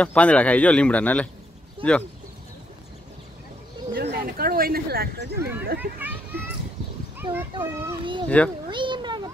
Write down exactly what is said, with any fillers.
પાંદડા ખાઈ જો લીમડાના લે જો કડવો નથી લાગતો જો લીમડો જો